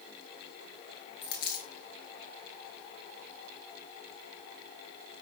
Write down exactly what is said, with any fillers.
(no speech)